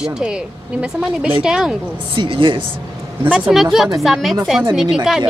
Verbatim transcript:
Beshte. Nimesema ni beshte yangu. Si, yes. Na sasa mnafanya nini? Nikikaa